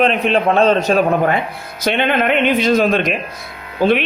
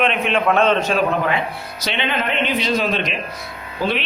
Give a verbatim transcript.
ஃபீல்டில் பண்ணாத ஒரு விஷயத்தை பண்ண போகிறேன். ஸோ என்னென்னா நிறைய நியூ ஃபீச்சர்ஸ் வந்துருக்கு. உங்கள்